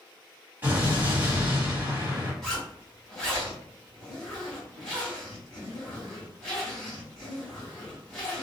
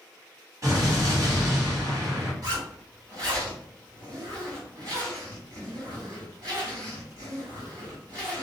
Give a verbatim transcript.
(no speech)